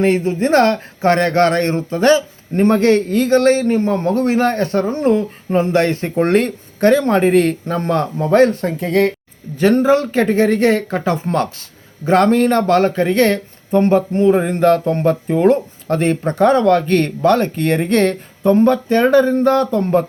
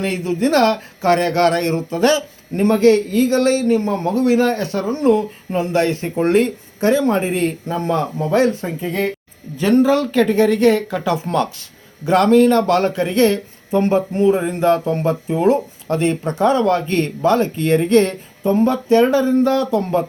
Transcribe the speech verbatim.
ಹದಿನೈದು ದಿನ ಕಾರ್ಯಾಗಾರ ಇರುತ್ತದೆ. ನಿಮಗೆ ಈಗಲೇ ನಿಮ್ಮ ಮಗುವಿನ ಹೆಸರನ್ನು ನೋಂದಾಯಿಸಿಕೊಳ್ಳಿ. ಕರೆ ಮಾಡಿರಿ ನಮ್ಮ ಮೊಬೈಲ್ ಸಂಖ್ಯೆಗೆ. ಜನರಲ್ ಕ್ಯಾಟಗರಿಗೆ ಕಟ್ ಆಫ್ ಮಾರ್ಕ್ಸ್ ಗ್ರಾಮೀಣ ಬಾಲಕರಿಗೆ ತೊಂಬತ್ತ್ಮೂರರಿಂದ ತೊಂಬತ್ತೇಳು, ಅದೇ ಪ್ರಕಾರವಾಗಿ ಬಾಲಕಿಯರಿಗೆ ತೊಂಬತ್ತೆರಡರಿಂದ ತೊಂಬತ್ತು